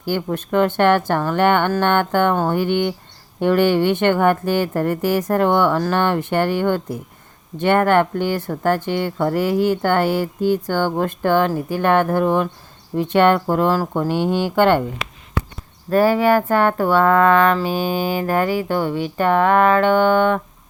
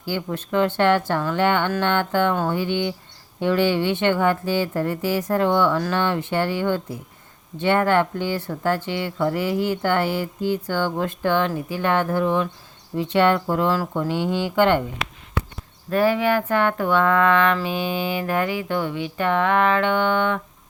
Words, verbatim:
की पुष्कळशा चांगल्या अन्नात मोहरी एवढे विष घातले तरी ते सर्व अन्न विषारी होते. ज्यात आपले स्वतःचे खरे हित आहे तीच गोष्ट नीतीला धरून विचार करून कोणीही करावी. द्रव्याचा तुवा मे धरितो विटाळ